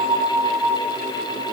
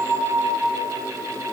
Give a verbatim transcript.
(no speech)